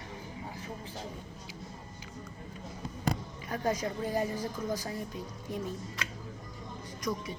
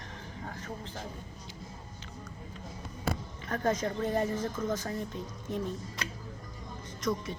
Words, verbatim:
Çok güzel. Arkadaşlar buraya geldiğinizde kruvasan yapayım, yemeyin. Çok kötü.